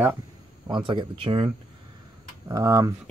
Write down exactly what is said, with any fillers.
out once I get the tune. Um,